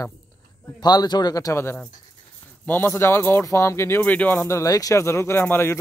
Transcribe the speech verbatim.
फल छोटे इकट्ठे वधे रहन। मोहम्मद सजावल गौड फार्म की न्यू वीडियो अल्हम्दुलिल्लाह लाइक शेयर जरूर करें हमारा यूट्यूब